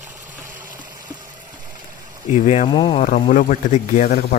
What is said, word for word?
ఇవేమో రమ్ములో పట్టేది గేదెలకు